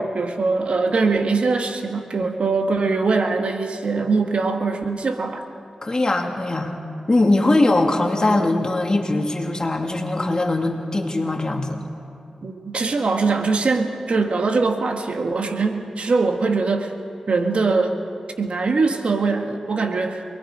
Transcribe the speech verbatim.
比如说呃更远一些的事情嘛，比如说关于未来的一些目标或者说计划吧。可以啊，可以啊。你你会有考虑在伦敦一直居住下来吗？就是你有考虑在伦敦定居吗？这样子。其实老实讲，就现就是聊到这个话题，我首先其实我会觉得人的挺难预测未来的，我感觉